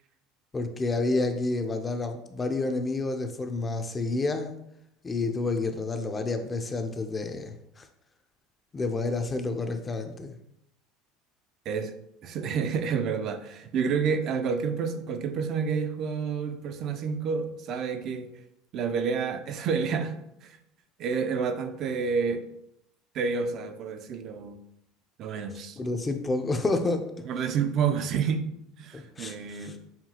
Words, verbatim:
porque había que matar a varios enemigos de forma seguida y tuve que tratarlo varias veces antes de, de poder hacerlo correctamente. Es, es verdad. Yo creo que a cualquier, pers- cualquier persona que haya jugado Persona cinco sabe que la pelea, esa pelea es, es bastante tediosa, por decirlo lo Por menos. decir poco. Por decir poco, sí. Eh,